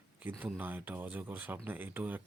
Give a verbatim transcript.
কিন্তু না, এটা অজগর সাপ না, এটাও এক